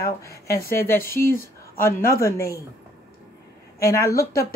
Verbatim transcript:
out and said that she's another name. And I looked up